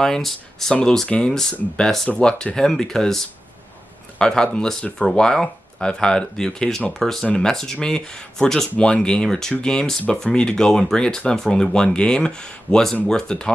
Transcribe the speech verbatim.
some of those games, best of luck to him, because I've had them listed for a while. I've had the occasional person message me for just one game or two games, but for me to go and bring it to them for only one game wasn't worth the time.